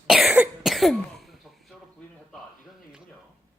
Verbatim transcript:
적극적으로 부인을 했다 이런 얘기군요.